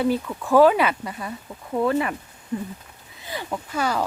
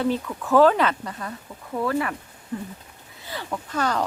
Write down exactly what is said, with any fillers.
มีโคโคนัทนะคะโคโคนัทมะพร้าว